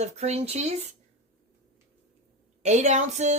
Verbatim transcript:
of cream cheese, eight ounces